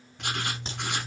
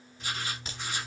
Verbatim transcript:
(no speech)